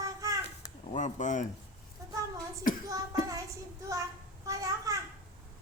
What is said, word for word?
ค่ะว่าไปแล้วก็หมูสิบตัวปลาไหลสิบตัวพอแล้วค่ะ